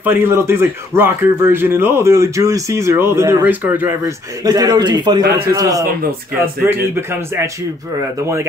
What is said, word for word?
funny little things like rocker version and oh they're like Julius Caesar, oh then yeah. they're race car drivers. Exactly. Like they don't do funny little pictures. Uh, from those skits. Uh, Brittany becomes actually uh, the one that got